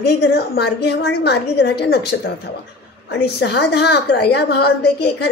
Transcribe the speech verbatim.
मार्गी ग्रह मार्गी हवा आणि मार्गी ग्रहाच्या नक्षत्रात हवा आणि सहा दहा अकरा या भावांपैकी एखाद्या